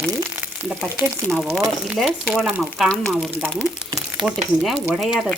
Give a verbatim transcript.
இந்த பச்சரிசி மாவோ இல்லை சோள மாவு கான் மாவு இருந்தாலும் போட்டுக்குங்க. உடையாத